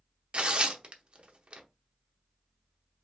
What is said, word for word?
(no speech)